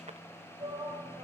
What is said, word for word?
(no speech)